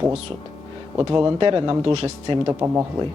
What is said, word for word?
посуд. От волонтери нам дуже з цим допомогли.